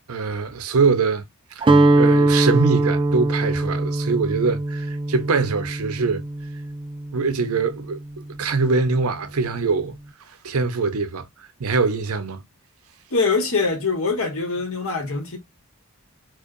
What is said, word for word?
呃所有的呃神秘感都拍出来了。所以我觉得这半小时是为这个看出维恩纽瓦非常有天赋的地方。你还有印象吗？对，而且就是我感觉维伦纽瓦整体